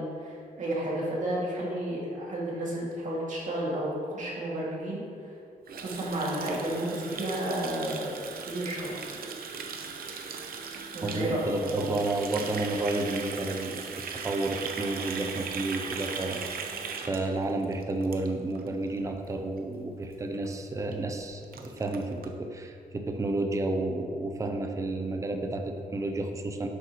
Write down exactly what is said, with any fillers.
أي حاجة، فده بيخلّي عدد الناس اللي بتحاول تشتغل أو تخش كمبرمجين، خصوصًا مع التغيرات اللي فيها كبير شوية. أنت إيه مضبوط رأيك؟ كده طبعًا الوطن قريب بالنسبة للتطور التكنولوجي اللي إحنا فيه وكده ف فالعالم بيحتاج مبر مبرمجين أكتر وبيحتاج ناس ناس فاهمة في التك في التكنولوجيا و وفاهمة في المجالات بتاعة التكنولوجيا خصوصًا.